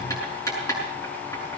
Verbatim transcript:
(no speech)